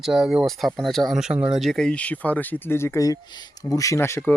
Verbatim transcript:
च्या व्यवस्थापनाच्या अनुषंगानं जे काही शिफारशीतले जे काही बुरशीनाशक